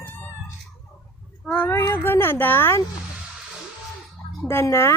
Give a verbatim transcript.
Oh, are you gonna dance? Dana?